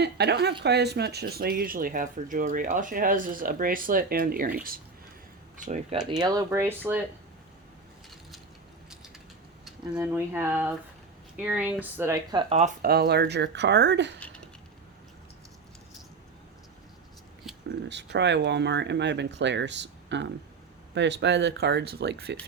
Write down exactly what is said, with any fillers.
I don't have quite as much as I usually have for jewelry. All she has is a bracelet and earrings. So we've got the yellow bracelet. And then we have earrings that I cut off a larger card. It's probably Walmart. It might have been Claire's. Um, but I just buy the cards of like fifty.